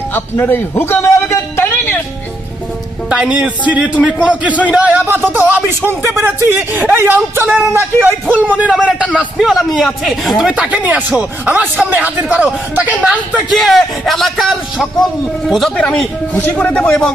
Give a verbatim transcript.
আপনার এই হুকুমে আমাকে টানি নিয়ে টাইনি সিরি তুমি কোনো কিছুই না। আপাতত আমি শুনতে পেরেছি এই অঞ্চলের নাকি ওই ফুলমণি নামের একটা নাচনিওয়ালা মেয়ে আছে, তুমি তাকে নিয়ে আসো, আমার সামনে হাজির করো। তাকে নাচ দেখিয়ে এলাকার সকল প্রজাতির আমি খুশি করে দেবো এবং